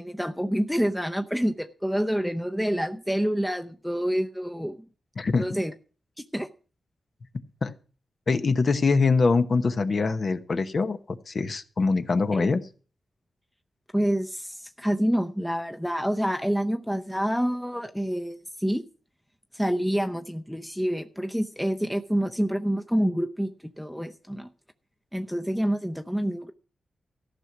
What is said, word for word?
ni tampoco interesada en aprender cosas sobre, no sé, las células, todo eso, no sé. Oye, ¿y tú te sigues viendo aún con tus amigas del colegio o te sigues comunicando con ellas? Pues casi no, la verdad. O sea, el año pasado eh, sí salíamos inclusive, porque eh, sí, eh, fuimos- siempre fuimos como un grupito y todo esto, ¿no? Entonces seguíamos siendo como el mismo grupo.